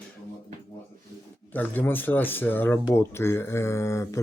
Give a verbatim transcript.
Так, демонстрація роботи